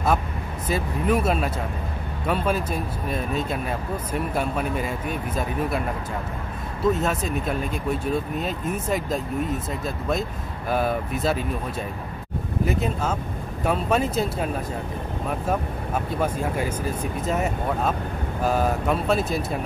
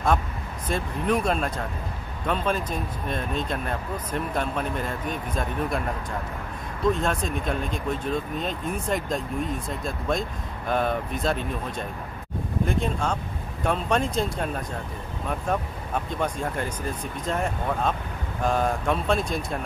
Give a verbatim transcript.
आप सिर्फ रिन्यू करना चाहते हैं, कंपनी चेंज नहीं करना है आपको, सेम कंपनी में रहते हैं, वीज़ा रिन्यू करना चाहते हैं तो यहाँ से निकलने की कोई ज़रूरत नहीं है। Inside the UAE, inside the Dubai visa renew हो जाएगा। लेकिन आप कंपनी चेंज करना चाहते हैं, मतलब आपके पास यहाँ का रेसिडेंसी वीज़ा है और आप कंपनी चेंज करना